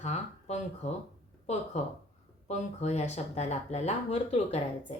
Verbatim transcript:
पंखा पंख पख पंख ह्या शब्दाला आपल्याला वर्तुळ करायचं आहे.